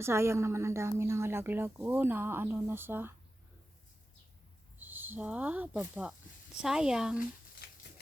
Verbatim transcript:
Sayang naman, ang dami ng alaglag. Oh, na ano na sa sa baba. Sayang.